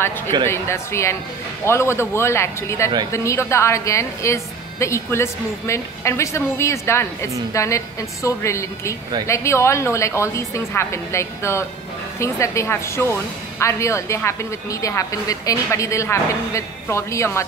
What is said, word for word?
much in Correct. the industry and all over the world actually, that right. the need of the hour again is the equalist movement, and which the movie is done. It's mm. done it and so brilliantly. Right. Like we all know, like all these things happen. Like the things that they have shown are real. They happen with me. They happen with anybody. They'll happen with probably your mother.